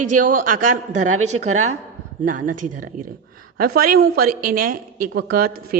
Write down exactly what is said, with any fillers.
જેવો આકાર ધરાવે છે ખરા? ના, નથી ધરાવી રહ્યો. હવે ફરી હું ફરી એને એક વખત ફેર